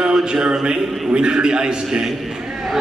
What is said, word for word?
So, Jeremy, we need the Ice King.